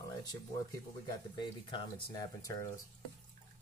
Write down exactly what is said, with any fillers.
I'll let your boy people. We got the baby comet snapping turtles.